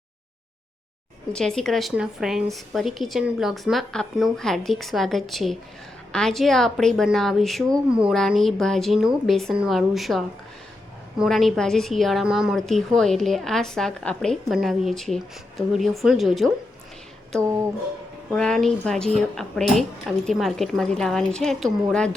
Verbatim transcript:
જય શ્રી કૃષ્ણ ફ્રેન્ડ્સ, પરી કિચન બ્લોગ્સમાં આપનું હાર્દિક સ્વાગત છે। આજે આપણે બનાવીશું મૂળાની ભાજીનું બેસનવાળું શાક। મૂળાની ભાજી શિયાળામાં મળતી હોય એટલે આ શાક આપણે બનાવીએ છીએ, તો વિડીયો ફૂલ જોજો। તો મૂળાની ભાજી આપણે આવી રીતે માર્કેટમાંથી લાવવાની છે। તો મૂળા